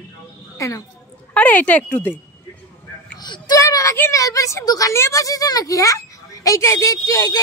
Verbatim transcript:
এনা আরে এটা একটু দে তুই আমাকে নেল পলিশের দোকান নিয়ে বসেছ নাকি হ্যাঁ এইটা দে তুই